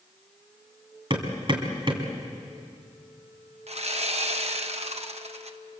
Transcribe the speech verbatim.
(no speech)